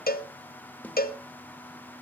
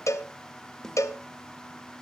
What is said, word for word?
(no speech)